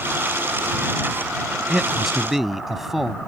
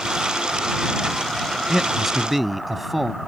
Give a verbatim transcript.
It was to be a full